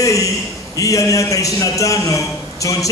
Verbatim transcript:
Hii ya miaka ishirini na tano choche